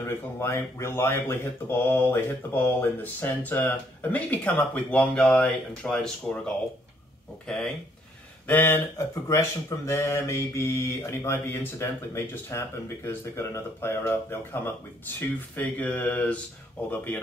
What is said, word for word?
They can reliably hit the ball, they hit the ball in the center, and maybe come up with one guy and try to score a goal, okay? Then a progression from there maybe, and it might be incidental, it may just happen because they've got another player up, they'll come up with two figures, or there'll be an